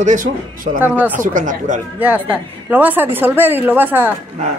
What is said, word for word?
De eso, solamente azúcar natural. Ya está. Lo vas a disolver y lo vas a... Nada.